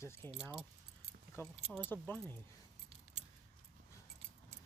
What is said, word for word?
just came out. Oh, there's a bunny.